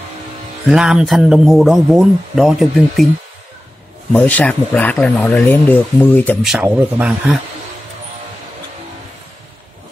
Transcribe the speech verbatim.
làm thành đồng hồ đo vốn, đo cho chương kinh. Mới sạc một lát là nó đã lên được mười chấm sáu rồi các bạn ha.